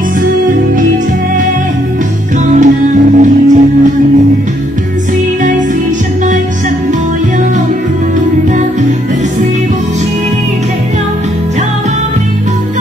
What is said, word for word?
(no speech)